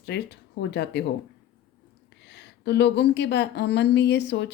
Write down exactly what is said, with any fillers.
श्रेष्ठ हो जाते हो। तो लोगों के मन में ये सोच